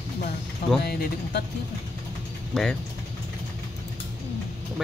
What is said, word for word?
Mà hôm nay để cũng tắt tiếp. Bé.